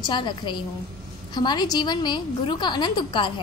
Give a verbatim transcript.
विचार रख रही हूँ। हमारे जीवन में गुरु का अनंत उपकार है।